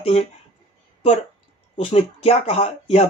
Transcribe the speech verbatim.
हैं, पर उसने क्या कहा यह